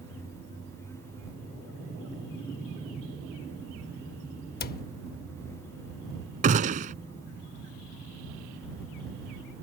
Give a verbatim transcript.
(no speech)